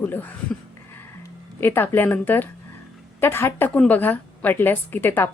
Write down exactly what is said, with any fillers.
फुलं. ते तापल्यानंतर त्यात हात टाकून बघा वाटल्यास की ते ताप